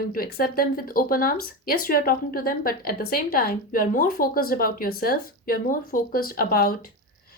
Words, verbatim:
to accept them with open arms. Yes, you are talking to them, but at the same time, you are more focused about yourself. You are more focused about